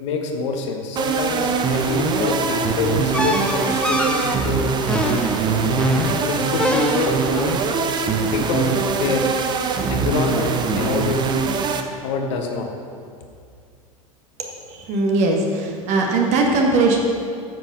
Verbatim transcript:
makes more sense. Because their environment our does not. Mm, yes, uh, and that comparison